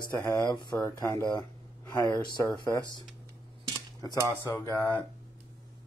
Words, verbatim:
to have for kind of higher surface. It's also got